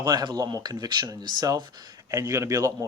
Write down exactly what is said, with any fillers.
going to have a lot more conviction in yourself, and you're going to be a lot more